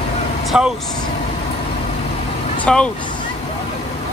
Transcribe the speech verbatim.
Toast. Toast.